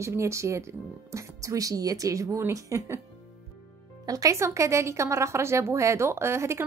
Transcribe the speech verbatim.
يعجبني هادشي، التويشيات يعجبوني. القيسم كذلك مره اخرى جابوا هادو هذيك